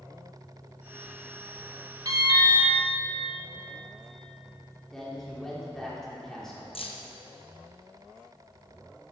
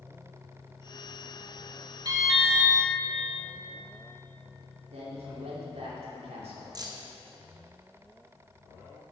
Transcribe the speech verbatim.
Then he went back to the castle.